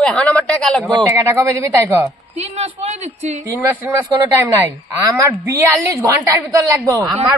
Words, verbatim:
এখন আমার টাকা লাগবে। টাকাটা কবে দিবি তাই কর। তিন মাস পরে দিচ্ছি। তিন মাস তিন মাস কোনো টাইম নাই, আমার বিয়াল্লিশ ঘন্টার ভিতর লাগবে। আমার